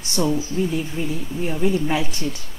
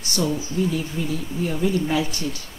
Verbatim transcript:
So really, really, we are really melted